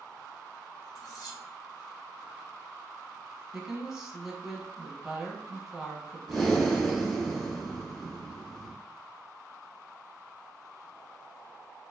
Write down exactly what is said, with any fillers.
Thicken this liquid with butter and flour cooked together.